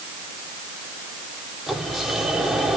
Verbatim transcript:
(no speech)